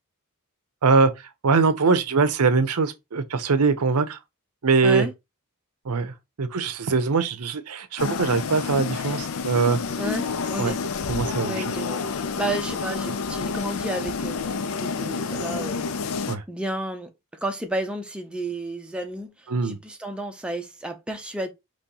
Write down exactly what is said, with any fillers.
Heu, ouais, non, pour moi, j'ai du mal, c'est la même chose, heu, persuader et convaincre. Ouais. Mais ouais, du coup, je c'est moi, je je je sais pas pourquoi j'arrive pas à faire la différence. Heu, Ouais, OK. ouais, pour moi, c'est la même Ouais, chose. je bah, je sais pas, j'ai j'ai grandi avec, heu, le fait de voilà, Ouais. heu, bien quand c'est par exemple, c'est des amis, j'ai Mmh. plus tendance à ess à persuader